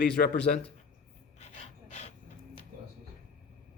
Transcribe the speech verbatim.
Please represent.